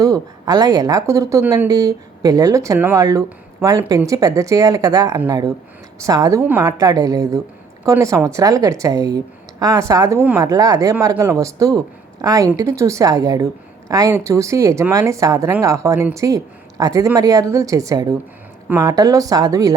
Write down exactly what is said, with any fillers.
అలా ఎలా కుదురుతుందండి? పిల్లలు చిన్నవాళ్ళు, వాళ్ళని పెంచి పెద్ద చేయాలి కదా అన్నాడు. సాధువు మాట్లాడలేదు. కొన్ని సంవత్సరాలు గడిచాయి. ఆ సాధువు మరలా అదే మార్గంలో వస్తూ ఆ ఇంటిని చూసి ఆగాడు. ఆయన చూసి యజమాని సాదరంగా ఆహ్వానించి అతిథి మర్యాదలు చేశాడు. మాటల్లో సాధువు ఇలా